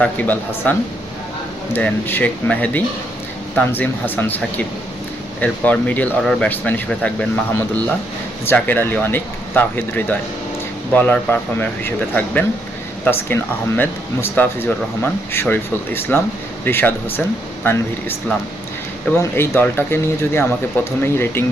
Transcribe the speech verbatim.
সাকিব আল হাসান, দেন শেখ মেহেদি, তানজিম হাসান সাকিব। এরপর middle order batsman হিসেবে থাকবেন মাহমুদুল্লাহ, জাকের আলী অনিক, তাওহিদ হৃদয়। বলার পারফর্মার হিসেবে থাকবেন তাসকিন আহমেদ, মুস্তাফিজুর রহমান, শরীফুল ইসলাম, রিশাদ হোসেন, তানভীর ইসলাম। এবং এই দলটাকে নিয়ে যদি আমাকে প্রথমেই রেটিং